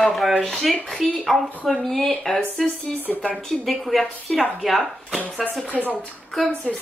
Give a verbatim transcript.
Alors euh, j'ai pris en premier euh, ceci, c'est un kit découverte Filorga. Donc ça se présente comme ceci.